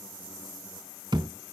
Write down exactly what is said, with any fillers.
(no speech)